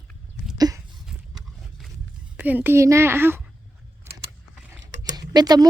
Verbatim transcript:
พื้นที่หน้าเอ้าเป็นตะมุ